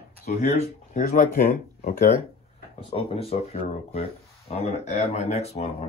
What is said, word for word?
So here's here's my pin, okay? Let's open this up here real quick. I'm gonna add my next one on